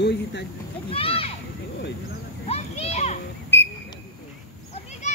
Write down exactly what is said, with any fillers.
Uy, si Tad.